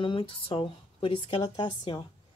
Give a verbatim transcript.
Muito sol, por isso que ela tá assim, ó,